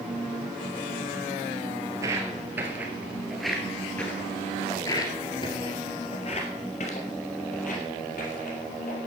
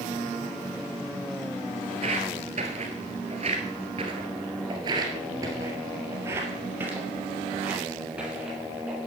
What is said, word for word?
(no speech)